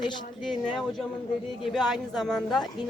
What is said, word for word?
eşitliğine hocamın dediği gibi aynı zamanda